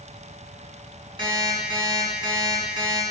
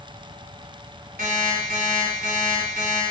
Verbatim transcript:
(no speech)